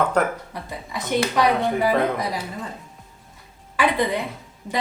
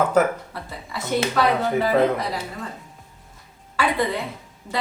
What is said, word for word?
മത്തൻ ആ ഷേപ്പ് ആയതുകൊണ്ടാണ് അവരങ്ങനെ പറയുന്നത്. അടുത്തത്